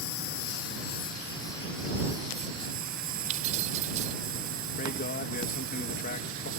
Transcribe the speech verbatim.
Pray God we have something to attract.